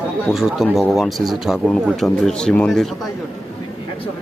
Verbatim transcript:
পুরুষোত্তম ভগবান শ্রী শ্রী ঠাকুর অনুকূল চন্দ্রের শ্রীমন্দির।